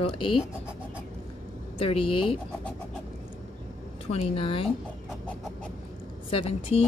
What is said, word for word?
eight, thirty-eight, twenty-nine, seventeen,